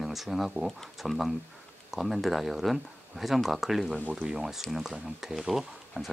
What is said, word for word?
기능을 수행하고 전방 커맨드 다이얼은 회전과 클릭을 모두 이용할 수 있는 그런 형태로 완성